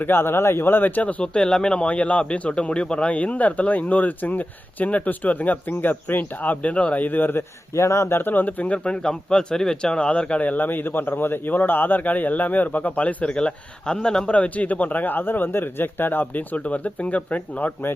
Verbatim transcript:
இருக்கு. அதனால இவ்வளவு வச்சு அந்த சொத்து எல்லாமே நம்ம வாங்கிடலாம் அப்படின்னு சொல்லிட்டு முடிவு பண்றாங்க. இந்த இடத்துல இன்னொரு சின்ன ட்விஸ்ட் வருதுங்க, ஃபிங்கர் பிரிண்ட் அப்படின்ற ஒரு இது வருது. ஏன்னா அந்த இடத்துல வந்து ஃபிங்கர் பிரிண்ட் கம்பல்சரி வச்சாங்க ஆதார் கார்டு எல்லாமே இது பண்ற போது. இவளோட ஆதார் கார்டு எல்லாமே ஒரு பக்கம் பழசு இருக்குல்ல, அந்த நம்பரை வச்சு இது பண்றாங்க. அதில் வந்து ரிஜெக்டட் அப்படின்னு சொல்லிட்டு வருது, ஃபிங்கர் பிரிண்ட் நாட் மேட்ச்.